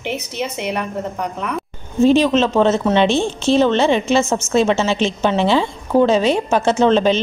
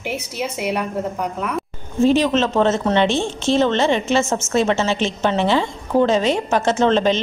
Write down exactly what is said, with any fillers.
டேஸ்டியாக செய்யலாங்கிறத பார்க்கலாம். வீடியோக்குள்ளே போகிறதுக்கு முன்னாடி கீழே உள்ள ரெட் கலர் சப்ஸ்கிரைப் பட்டனை கிளிக் பண்ணுங்கள். கூடவே பக்கத்தில் உள்ள பெல்